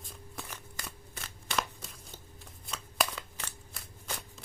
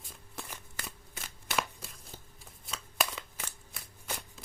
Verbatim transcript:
(no speech)